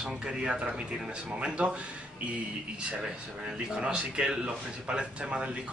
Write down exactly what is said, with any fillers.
quería transmitir en ese momento y, y se ve, se ve en el disco, ¿no? Así que los principales temas del disco